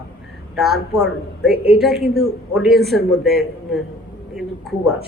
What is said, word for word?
তারপর এটা কিন্তু অডিয়েন্সের মধ্যে কিন্তু খুব আছে।